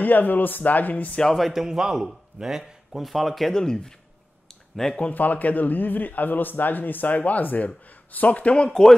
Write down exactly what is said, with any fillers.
E a velocidade inicial vai ter um valor, né? Quando fala queda livre. Né? Quando fala queda livre, a velocidade inicial é igual a zero. Só que tem uma coisa